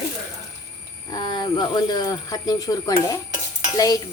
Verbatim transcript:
ಒಂದು ಹತ್ತು ನಿಮಿಷ ಹುರ್ಕೊಂಡೆ. ಲೈಟ್